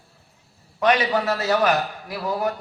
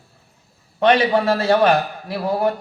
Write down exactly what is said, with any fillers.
ಹೊಳ್ಳಿ ಬಂದಂದ ಯಾವ ನೀವು ಹೋಗೋ